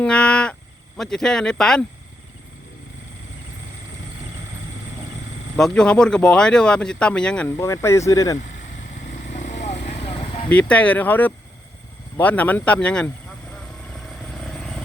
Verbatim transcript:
งามันจะแทงกันในปานบอกอยู่ข้างบนก็บอกให้ด้วยว่ามันจะตั้มมันยังไงบ่แม่นไปซื้อได้นั่นบีบแต่เอิ้นเขาด้วยบอลถ้ามันตั้มยังไง